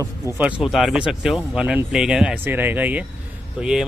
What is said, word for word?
Woofers को उतार भी सकते हो, वन एंड प्ले ऐसे रहेगा ये। तो ये